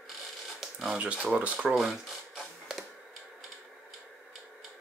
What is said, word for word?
Now just a lot of scrolling.